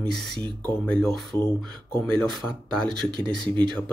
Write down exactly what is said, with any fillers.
M C com o melhor flow, com o melhor fatality aqui nesse vídeo, rapaziada.